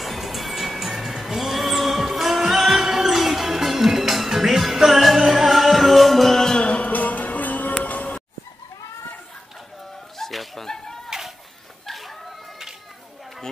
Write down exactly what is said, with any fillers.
Siapa?